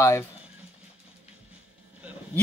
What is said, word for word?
Five.